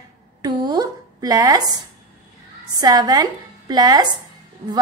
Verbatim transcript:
two plus seven plus